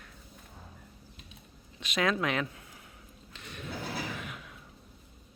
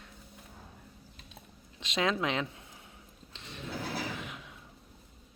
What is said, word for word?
Sandman.